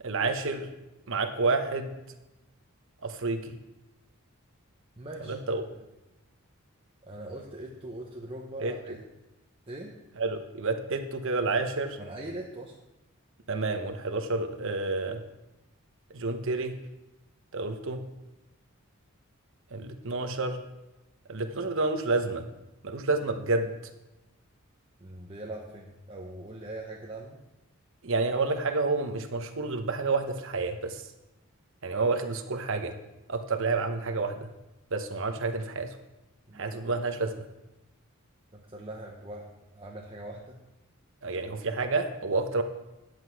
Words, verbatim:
العاشر معاك واحد افريقي. ماشي. انت قلت انا قلت ايتو، قلت دروجبا. ايه ايه حلو، يبقى ايتو كده العاشر. انا قايل ايتو اصلا. تمام. والحداشر آه جون تيري انت قلته. الاتناشر الاتناشر ده ملوش لازمة، ملوش لازمة بجد. بيلعب فين؟ او قول لي اي حاجة كده عنه. يعني هقول لك حاجة، هو مش مشهور غير بحاجة واحدة في الحياة بس. يعني هو واخد سكور حاجة، أكتر لاعب عامل حاجة واحدة بس، وما عملش حاجة تانية في حياته. حياته دي ملهاش لازمة. اكتر لاعب واحد عامل حاجة واحدة. يعني هو في حاجة هو أكتر